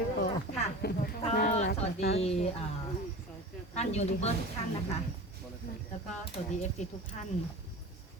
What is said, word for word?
ค่ะก็สวัสดีท่านยูทูบเบอร์ทุกท่านนะคะแล้วก็สวัสดีเอฟซีทุกท่าน